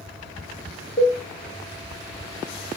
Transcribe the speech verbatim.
(no speech)